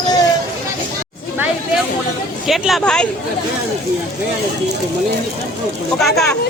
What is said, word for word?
કેટલા ભાઈ ઓ કાકા